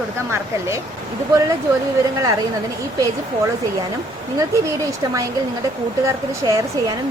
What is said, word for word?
കൊടുക്കാൻ മറക്കല്ലേ. ഇതുപോലുള്ള ജോലി വിവരങ്ങൾ അറിയുന്നതിന് ഈ പേജ് ഫോളോ ചെയ്യാനും നിങ്ങൾക്ക് ഈ വീഡിയോ ഇഷ്ടമായെങ്കിൽ നിങ്ങളുടെ കൂട്ടുകാർക്ക് ഷെയർ ചെയ്യാനും